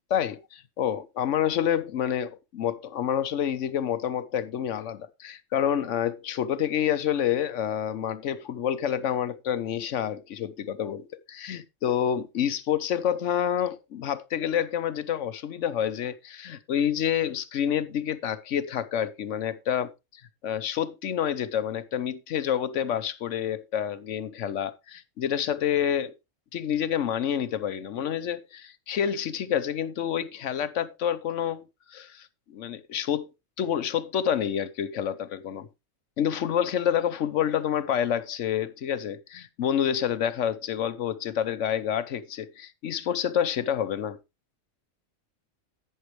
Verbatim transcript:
তাই? ও, আমার আসলে মানে মত আমার আসলে এই দিকে মতামতটা একদমই আলাদা। কারণ আহ, ছোট থেকেই আসলে আহ, মাঠে ফুটবল খেলাটা আমার একটা নেশা আর কি, সত্যি কথা বলতে। তো ই স্পোর্টস এর কথা ভাবতে গেলে আর কি আমার যেটা অসুবিধা হয় যে ওই যে স্ক্রিনের দিকে তাকিয়ে থাকা আর কি, মানে একটা আহ, সত্যি নয়, যেটা মানে একটা মিথ্যে জগতে বাস করে একটা গেম খেলা, যেটার সাথে ঠিক নিজেকে মানিয়ে নিতে পারি না। মনে হয় যে খেলছি ঠিক আছে, কিন্তু ওই খেলাটার তো আর কোনো মানে সত্য সত্যতা নেই আর কি ওই খেলাটার কোনো। কিন্তু ফুটবল খেললে দেখো, ফুটবলটা তোমার পায়ে লাগছে, ঠিক আছে, বন্ধুদের সাথে দেখা হচ্ছে, গল্প হচ্ছে, তাদের গায়ে গা ঠেকছে। ই স্পোর্টসে তো আর সেটা হবে না।